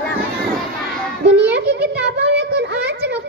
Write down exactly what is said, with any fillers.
दुनिया की किताबों में कुरान